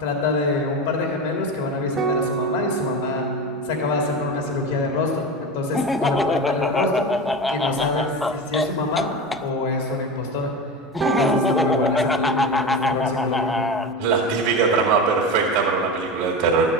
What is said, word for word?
Trata de un par de gemelos que van a visitar a su mamá y su mamá se acaba de hacer una cirugía de rostro. Entonces, no le el rostro y no sabes si es su mamá o es una impostora. La típica trama perfecta para una película de terror.